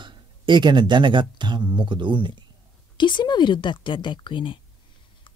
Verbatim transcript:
ඒ ගැන දැනගත්තාම මොකද වුනේ? කිසිම විරුද්ධත්වයක් දැක්ුවේ නැහැ.